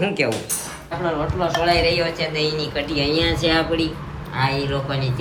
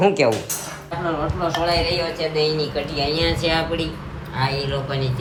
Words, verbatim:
શું કેવું? આપણો રોટલો સોળાઈ રહ્યો છે, દહીંની કઢી અહીંયા છે આપણી. આ એ લોકોની